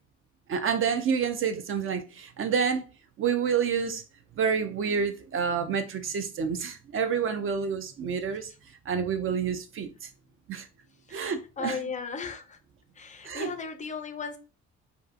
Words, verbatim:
And then he again said something like, and then we will use very weird uh, metric systems. Everyone will use meters and we will use feet. Oh yeah. Yeah, they're the only ones